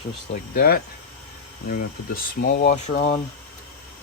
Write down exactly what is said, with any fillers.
just like that. And then we're gonna put the small washer on.